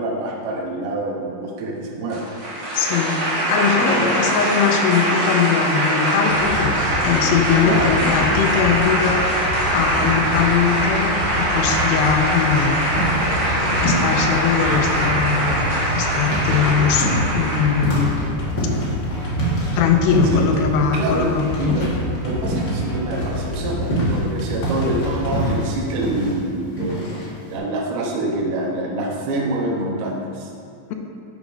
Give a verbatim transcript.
Más para el lado donde vos querés que se mueva. Sí, a lo mejor puede pasar que más un poco medioambiental, simplemente que a ti te ayude a realmente pues ya um, estar seguro de estar, estar digamos, um, tranquilo con lo que va a ocurrir. Lo que pasa es que es una percepción, porque si a todos de todos modos existe el, la, la frase de que la, la, la fe mueve montañas.